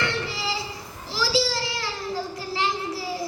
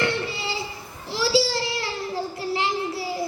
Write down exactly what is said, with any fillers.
ஓதி வரைய உங்களுக்கு நன்றி.